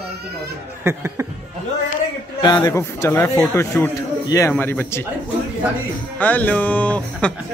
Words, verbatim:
यहाँ देखो चल रहा है फोटो शूट। ये है हमारी बच्ची। हेलो।